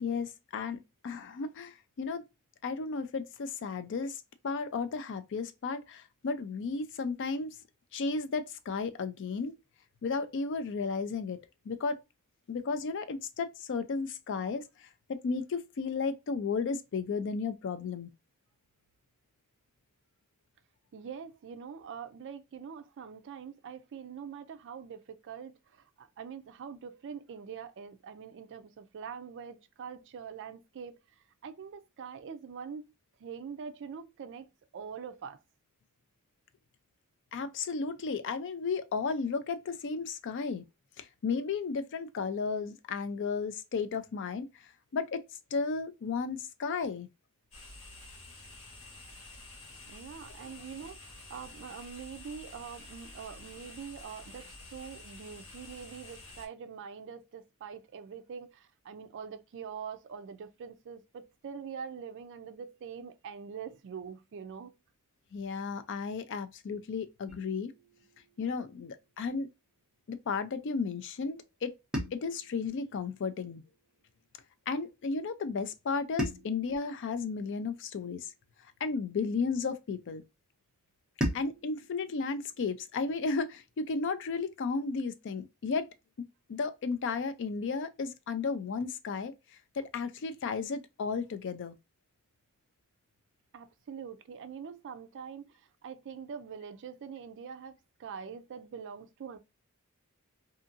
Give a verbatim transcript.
Yes, and you know, I don't know if it's the saddest part or the happiest part, but we sometimes chase that sky again without even realizing it. Because because you know, it's that certain skies that make you feel like the world is bigger than your problem. Yes, you know, uh, like, you know, sometimes I feel no matter how difficult, uh, I mean, how different India is, I mean, in terms of language, culture, landscape, I think the sky is one thing that, you know, connects all of us. Absolutely. I mean, we all look at the same sky, maybe in different colors, angles, state of mind, but it's still one sky. Yeah, and you know, um, uh, maybe, uh, mm, uh, maybe uh, that's true beauty. Maybe the sky reminds us, despite everything. I mean, all the chaos, all the differences, but still we are living under the same endless roof. You know. Yeah, I absolutely agree. You know, th- and the part that you mentioned, it it is strangely comforting. And you know, the best part is India has millions of stories and billions of people and infinite landscapes. I mean, you cannot really count these things. Yet, the entire India is under one sky that actually ties it all together. Absolutely. And you know, sometimes I think the villages in India have skies that belongs to